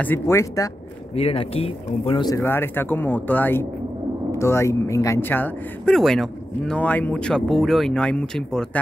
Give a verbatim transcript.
Así puesta, miren aquí, como pueden observar, está como toda ahí, toda ahí enganchada. Pero bueno, no hay mucho apuro y no hay mucha importancia.